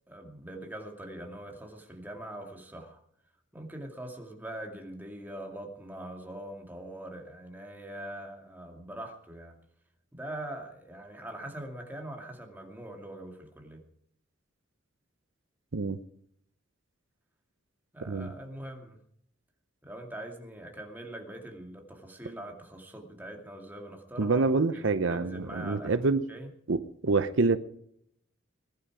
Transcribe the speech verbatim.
ب- بكذا طريقة، إن هو يتخصص في الجامعة أو في الصحة. ممكن يتخصص بقى جلدية، بطن، عظام، طوارئ، عناية، آه، براحته يعني. ده يعني على حسب المكان وعلى حسب مجموعه اللي هو جابه في الكلية. مم. آه، تمام. المهم، لو أنت عايزني أكمل لك بقية التفاصيل على التخصصات بتاعتنا وإزاي طب أنا بنختارها، بقول لك حاجة، ننزل معايا على القهوة. نتقابل أوكي. و- واحكي لي